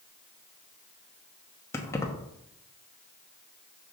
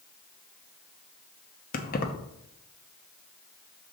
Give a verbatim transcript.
(no speech)